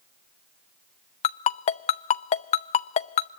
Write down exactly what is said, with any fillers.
(no speech)